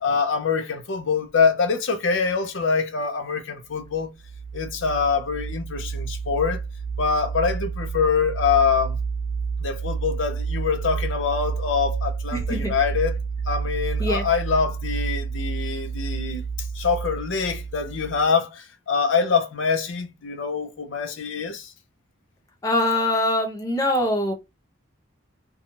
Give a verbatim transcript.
uh, American football. That that it's okay. I also like uh, American football. It's a very interesting sport, but but I do prefer um, the football that you were talking about of Atlanta United. I mean, Yeah. I, I love the the the soccer league that you have. Uh, I love Messi. Do you know who Messi is? Um, no.